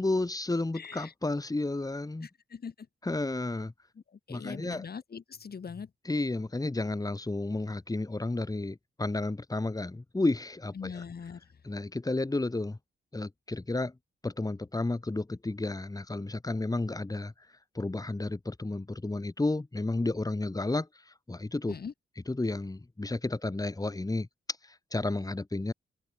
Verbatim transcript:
Lembut, selembut kapas, iya kan? Heeh, Oke, iya makanya bener banget sih, itu setuju banget. iya, makanya jangan langsung menghakimi orang dari pandangan pertama kan. Wih, apa ya, Bener. nah kita lihat dulu tuh, eee, kira-kira pertemuan pertama, kedua, ketiga. Nah, kalau misalkan memang nggak ada perubahan dari pertemuan-pertemuan itu, memang dia orangnya galak, wah itu tuh Mhm. itu tuh yang bisa kita tandai, wah ini cara menghadapinya